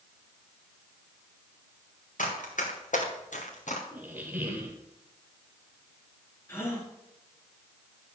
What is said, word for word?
(no speech)